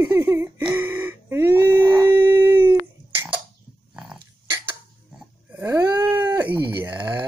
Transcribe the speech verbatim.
Oh iya.